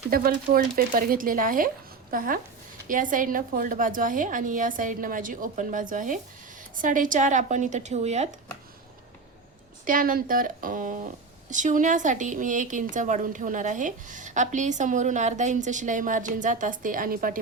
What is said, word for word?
Double fold paper घेतलेला आहे पहा, या साईडनं फोल्ड बाजू आहे आणि या साईडनं माझी ओपन बाजू आहे। साडेचार आपण इथं ठेवूयात। त्यानंतर शिवण्यासाठी मी एक इंच वाढवून ठेवणार आहे। आपली समोरून अर्धा इंच शिलाई मार्जिन जात असते आणि पाठी